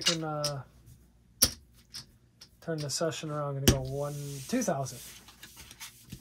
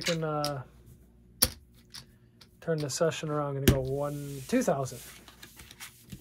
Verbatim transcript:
turn, uh, turn the session around. I'm going to go one, two thousand.